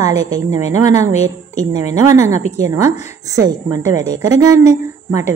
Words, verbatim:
කාලයක ඉන්න වෙනවා නම් wait ඉන්න වෙනවා නම් අපි කියනවා sir ඉක්මනට වැඩේ කරගන්න. මට